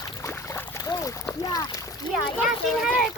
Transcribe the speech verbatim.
Ey, ya, ya, Yasin, hadi.